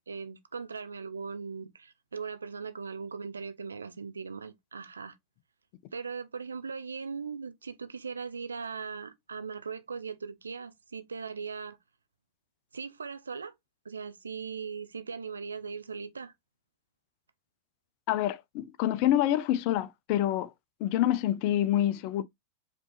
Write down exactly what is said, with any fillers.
eh, encontrarme algún, alguna persona con algún comentario que me haga sentir mal. Ajá. Pero, por ejemplo, allí en, si tú quisieras ir a, a Marruecos y a Turquía, sí te daría, si fueras sola, o sea, sí, sí te animarías a ir solita. A ver, cuando fui a Nueva York fui sola, pero yo no me sentí muy insegura.